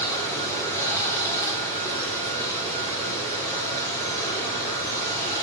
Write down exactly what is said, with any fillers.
(no speech)